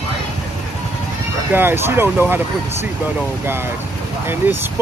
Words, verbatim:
Guys, she don't know how to put the seatbelt on, guys. And it's